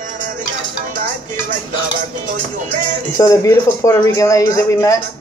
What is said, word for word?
So the beautiful Puerto Rican ladies that we met